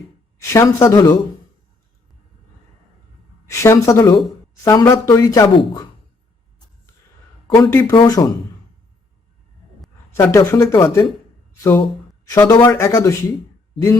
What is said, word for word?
শ্যামসাদ হলো শ্যামসাদ হলো চামড়ার তৈরি চাবুক। কোনটি প্রহসন? চারটি অপশন দেখতে পাচ্ছেন। সো সদবার একাদশী, দিন